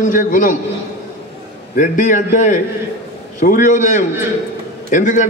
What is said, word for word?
గుణం రెడ్డి అంటే సూర్యోదయం. ఎందుకంటే